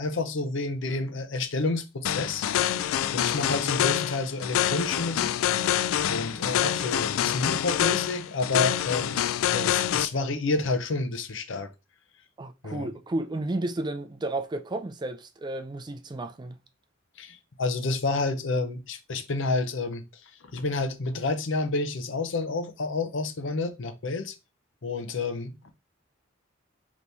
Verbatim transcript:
Einfach so wegen dem äh, Erstellungsprozess. Und ich mache halt zum großen Teil so elektronische Musik und äh, auch so ein bisschen Hip-Hop-mäßig, aber äh, es, es variiert halt schon ein bisschen stark. Oh, cool, ja. cool. Und wie bist du denn darauf gekommen, selbst äh, Musik zu machen? Also das war halt, ähm, ich, ich bin halt, ähm, ich bin halt mit dreizehn Jahren bin ich ins Ausland auf, au, ausgewandert, nach Wales. Und ähm,